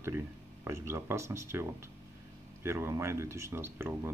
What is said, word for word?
три. Патч безопасности от первого мая две тысячи двадцать первого года.